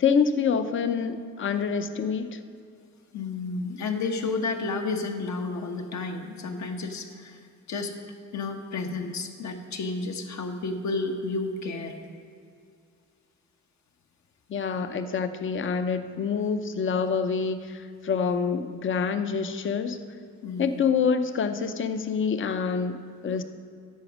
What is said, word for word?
things we often underestimate. Mm, and they show that love isn't loud all the time. Sometimes it's just, you know, presence that changes how people view care. Yeah, exactly. And it moves love away from grand gestures, like towards consistency and